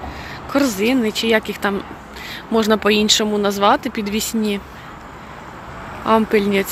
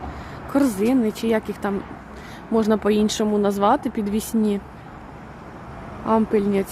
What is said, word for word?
корзини, чи як їх там можна по-іншому назвати, підвісні ампельні